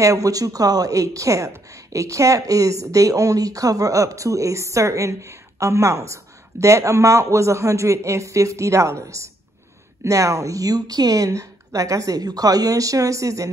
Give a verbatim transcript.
have what you call a cap. A cap is they only cover up to a certain amount. That amount was one hundred fifty dollars. Now, you can, like I said, if you call your insurances and